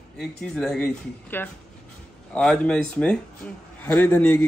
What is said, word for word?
एक चीज रह गई थी। क्या? आज मैं इसमें हरे धनिया की